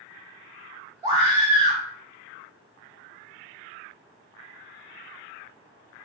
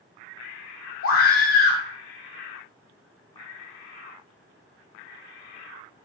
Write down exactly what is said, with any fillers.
(no speech)